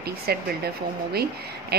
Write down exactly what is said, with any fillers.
T-set builder foam हो गई।